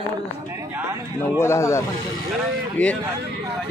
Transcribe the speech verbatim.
नव्वद हजार.